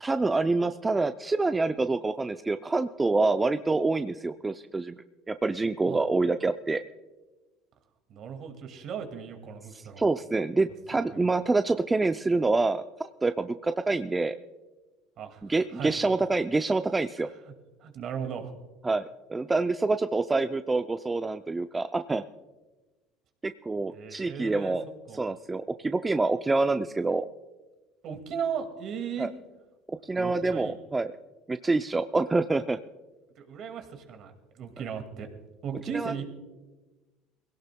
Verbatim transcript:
多分あります。ただ、千葉にあるかどうかわかんないすけど、関東は割と多いんですよ、クロスフィットジム。やっぱり人口が多いだけあって。なるほど、ちょっと調べてみようかな、そしたら。そうっすね。で、早速。たぶまあ、ただちょっと懸念するのは、関東やっぱ物価高いんで、あ、げ月謝もはい。高い月謝も高いんすよ。なるほど。はい。うん、たんで、そこはちょっとお財布とご相談というか。結構地域でええ、そもそうなんっか。すよ。おき僕今沖縄なんですけど沖縄、はい。ええ。沖縄でめっちゃいい。もはい、めっちゃいいっしょ。て羨ましさしかない、沖縄って。僕沖縄人生い